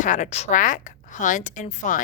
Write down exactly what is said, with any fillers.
how to track, hunt, and find